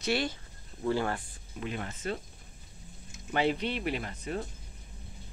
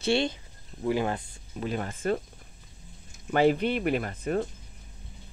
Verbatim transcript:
C boleh masuk, boleh masuk. My V boleh masuk.